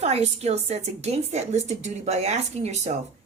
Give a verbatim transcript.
fire skill sets against that listed duty by asking yourself,